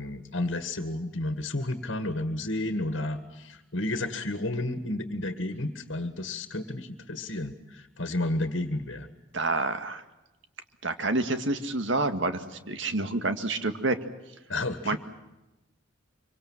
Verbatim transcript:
Anlässe, wo, die man besuchen kann oder Museen oder, oder wie gesagt Führungen in, in der Gegend, weil das könnte mich interessieren, falls ich mal in der Gegend wäre. Da, da kann ich jetzt nichts zu sagen, weil das ist wirklich noch ein ganzes Stück weg. Okay. Man,